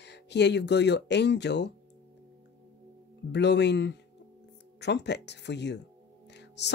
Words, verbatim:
Here you've got your angel blowing trumpet for you.